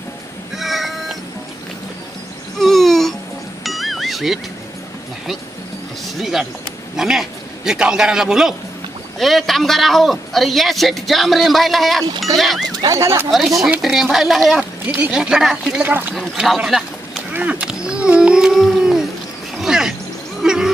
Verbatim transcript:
शेट नाही कसली गाडी नम्या हे कामगारांना बोलव ए कामगार हो अरे या शेट जाम रेंबायला आहे यार काय झालं अरे शेट रेंबायला आहे यार इकडे काढा इकडे काढा